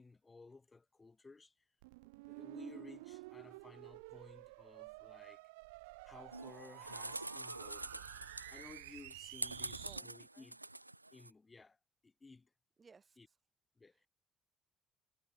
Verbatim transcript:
in all of that cultures, we reach at a final point of like how horror has evolved. I don't know if you've seen this Evolved, movie right? It. In yeah, It. Yes. It.